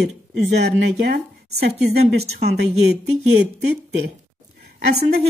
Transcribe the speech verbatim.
Üzərinə gəl. səkkizdən bir çıxanda yeddi, yeddi D. Əslində